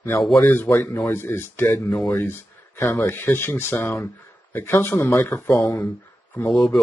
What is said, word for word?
Now, what is white noise? Is dead noise, kind of a hissing sound. It comes from the microphone from a little bit